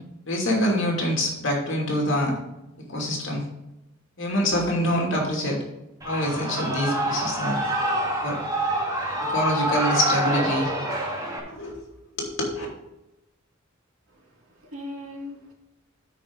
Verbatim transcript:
recycle nutrients back to into the ecosystem. Humans often don't appreciate how essential these species are for ecological stability. And